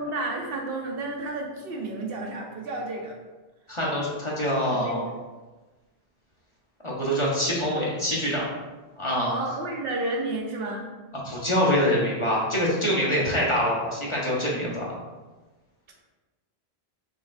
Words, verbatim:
东大的汉东城，但是它的剧名叫啥？不叫这个。汉东城，它叫呃，不都叫祁同伟祁局长啊？哦，为了人民是吗？啊，不叫为了人民吧？这个这个名字也太大了吧，谁敢叫这名字啊？